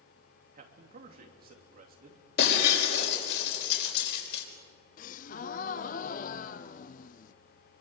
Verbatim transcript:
Captain Pershing, said the president.